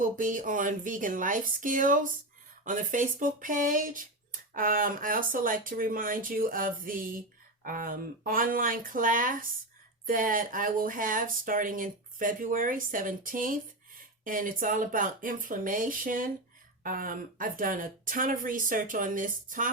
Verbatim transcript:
will be on vegan life skills on the Facebook page. Um, I also like to remind you of the um, online class that I will have starting in February seventeenth, and it's all about inflammation. Um, I've done a ton of research on this topic.